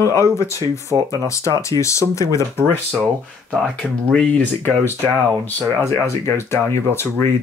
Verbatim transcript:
over two foot, then I'll start to use something with a bristle that I can read as it goes down. So as it as it goes down, you'll be able to read